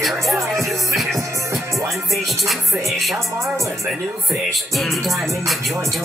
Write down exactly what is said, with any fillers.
One fish, two fish, a marlin, the new fish. Anytime in the joint.